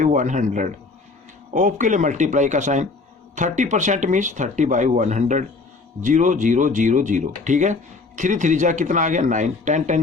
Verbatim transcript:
One hundred. Of के लिए multiply का sign, thirty percent means thirty by one hundred, zero zero zero zero. ठीक है, three three जा कितना आ गया नाइन, टेन टेन